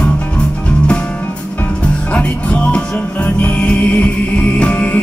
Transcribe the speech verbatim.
à l'étrange manie.